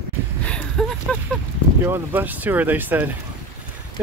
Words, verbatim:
You know, on the bus tour they said